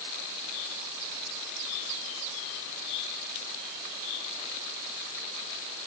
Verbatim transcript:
(no speech)